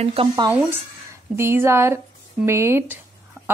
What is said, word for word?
And compounds, these are made